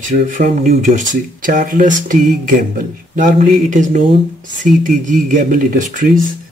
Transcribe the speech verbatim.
from New Jersey, Charles T. Gamble. Normally it is known C T G Gamble Industries.